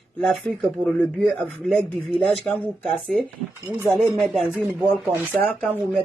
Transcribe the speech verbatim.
l'Afrique pour le l'aigle du village. Quand vous cassez, vous allez mettre dans une boîte comme ça. Quand vous mettez